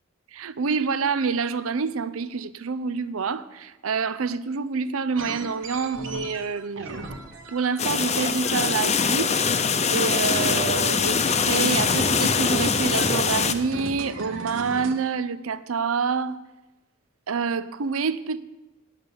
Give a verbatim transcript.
Oui, voilà, mais la Jordanie, c'est un pays que j'ai toujours voulu voir. Euh, enfin, j'ai toujours voulu faire le Moyen-Orient, mais euh, pour l'instant, j'ai choisi de faire la Suisse. Et, euh, et après, peut-être que j'aurais fait la Jordanie, Oman, le Qatar, euh, Koweït, peut-